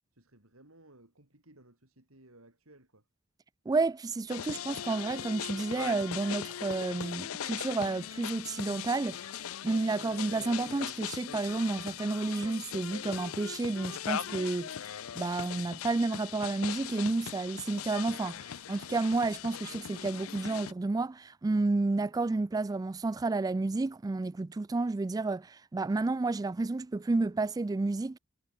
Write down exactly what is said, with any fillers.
Ce serait vraiment euh, compliqué dans notre société euh, actuelle, quoi. Ouais, et puis c'est surtout, je pense qu'en vrai, comme tu disais, heu, dans notre, hem, culture, heu, plus occidentale, on y accorde une place importante parce que je sais que, par exemple, dans certaines religions, c'est vu comme un péché, donc je pense que, bah, on n'a pas le même rapport à la musique et nous, ça c'est littéralement enfin, en tout cas moi et je pense que je sais que c'est le cas de beaucoup de gens autour de moi, on accorde une place vraiment centrale à la musique, on en écoute tout le temps. Je veux dire, heu, bah, maintenant, moi, j'ai l'impression que je peux plus me passer de musique.